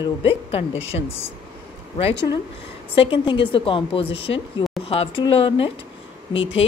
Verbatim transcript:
anaerobic conditions. Right, children? Second thing is the composition. You have to learn it. Methane